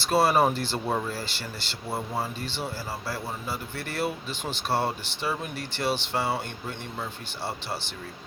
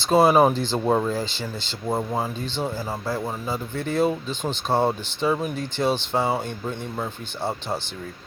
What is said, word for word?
What's going on, Diesel World Reaction? It's your boy Juan Diesel, and I'm back with another video. This one's called Disturbing Details Found in Brittany Murphy's Autopsy Report.